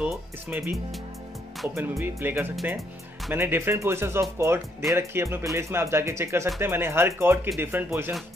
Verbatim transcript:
तो इसमें भी ओपन में भी प्ले कर सकते हैं। मैंने डिफरेंट पोजीशंस ऑफ कॉर्ड दे रखी है अपने प्लेलिस्ट में, आप जाके चेक कर सकते हैं। मैंने हर कॉर्ड की डिफरेंट पोजीशंस